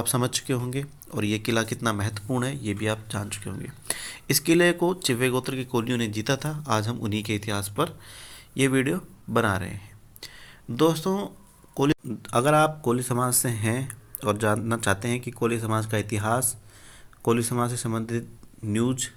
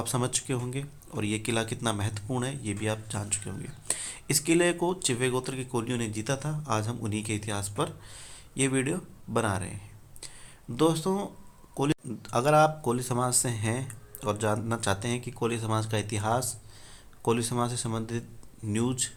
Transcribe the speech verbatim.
आप समझ चुके होंगे और ये किला कितना महत्वपूर्ण है ये भी आप जान चुके होंगे। इस किले को चिवे गोत्र के कोलियों ने जीता था। आज हम उन्हीं के इतिहास पर ये वीडियो बना रहे हैं। दोस्तों, कोली अगर आप कोली समाज से हैं और जानना चाहते हैं कि कोली समाज का इतिहास, कोली समाज से संबंधित न्यूज